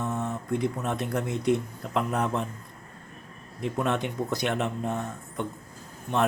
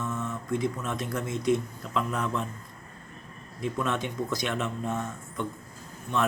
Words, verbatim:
uh, pwede po natin gamitin na panglaban. Hindi po natin po kasi alam na pag